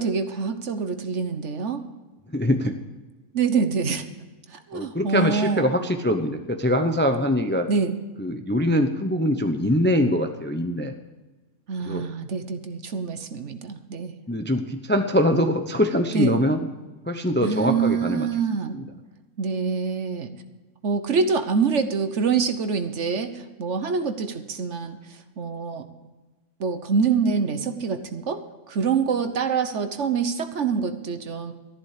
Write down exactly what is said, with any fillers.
되게 과학적으로 들리는데요. 네네. 네네네. 어 그렇게 하면 실패가 어. 확실히 줄어듭니다. 그러니까 제가 항상 하는 얘기가 네. 그 요리는 큰 부분이 좀 인내인 것 같아요, 인내. 그래서 아 네네네. 좋은 말씀입니다. 네. 네 좀 귀찮더라도 소량씩 네. 넣으면 훨씬 더 정확하게 간을 맞출 수 아. 있습니다. 네. 어 그래도 아무래도 그런 식으로 인제 뭐 하는 것도 좋지만 어 뭐 검증된 레시피 같은 거 그런 거 따라서 처음에 시작하는 것도 좀